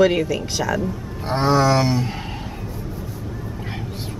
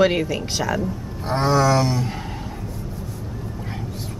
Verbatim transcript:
What do you think, Shad? Um,